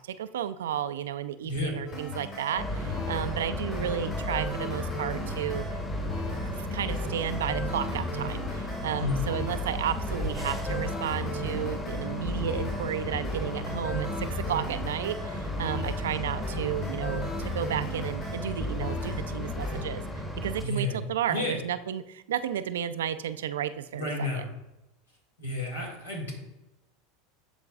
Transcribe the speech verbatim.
take a phone call, you know, in the evening Yeah. or things like that, um, but I do really try for the most part to s kind of stand by the clock that time. Um, so Mhm. unless I absolutely have to respond to an immediate inquiry that I'm getting at home at six o'clock at night, um, I try not to, you know, to go back in and and do the emails, do the Teams messages, because it can wait till Yeah. tomorrow. Yeah. There's nothing nothing that demands my attention right this very Right second. now. Yeah, I I d